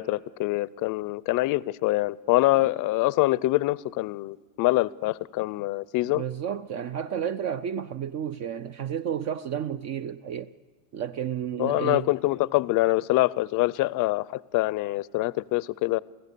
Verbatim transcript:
التراك الكبير كان كان عجبني شويه يعني، وانا اصلا الكبير نفسه كان ملل في اخر كام سيزون. بالظبط، يعني حتى العترة فيه ما حبيتهوش، يعني حسيته شخص دمه تقيل الحقيقة. لكن وانا ال... كنت متقبل يعني، بس لا في اشغال شقه حتى يعني استراحات الفيس وكده